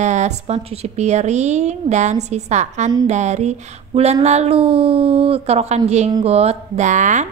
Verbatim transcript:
spons cuci piring dan sisaan dari bulan lalu, kerokan jenggot dan